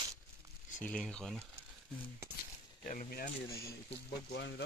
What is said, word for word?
Siling ko na. Hmm. Kaya lumihan, yun ang ipubag ko.